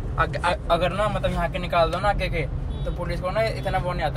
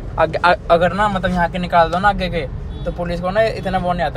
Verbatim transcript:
अगर ना मतलब यहाँ के निकाल दो ना आगे के, तो पुलिस को ना इतना वो नहीं आता।